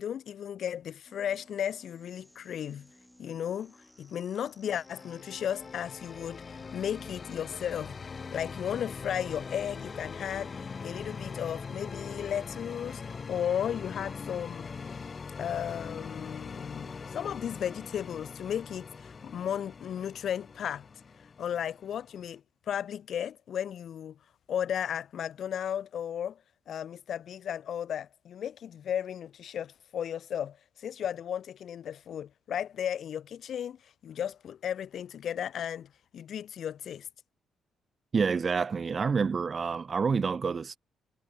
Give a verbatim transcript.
don't even get the freshness you really crave. You know, it may not be as nutritious as you would make it yourself. Like you want to fry your egg, you can add a little bit of maybe lettuce, or you had some um, some of these vegetables to make it more nutrient packed, unlike what you may probably get when you order at McDonald's or uh, Mister Biggs and all that. You make it very nutritious for yourself, since you are the one taking in the food right there in your kitchen. You just put everything together and you do it to your taste. Yeah, exactly. And I remember um, I really don't go to